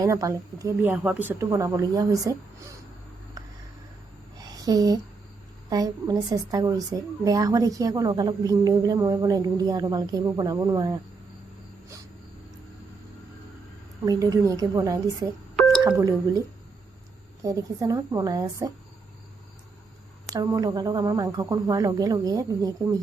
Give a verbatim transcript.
নাপালে, এতিয়া বিয়া হোৱাৰ পিছতো বনাবলগীয়া হৈছে। সেয়ে তাই মানে চেষ্টা কৰিছে। বেয়া হোৱা দেখি আকৌ লগালগ ভিনদেউ বোলে মই বনাই দিওঁ দিয়া, তোমালোকে এইবোৰ বনাব নোৱাৰা। ভিনদেউ ধুনীয়াকৈ বনাই দিছে খাবলৈ বুলি, সেয়া দেখিছে নহয় বনাই আছে। আৰু মই লগালগ আমাৰ মাংসকণ হোৱাৰ লগে লগে ধুনীয়াকৈ মিহি